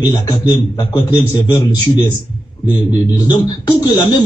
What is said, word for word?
Et la quatrième, la quatrième c'est vers le sud-est. Donc, pour que la même